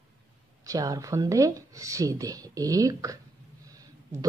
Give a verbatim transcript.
चार फंदे सीधे, एक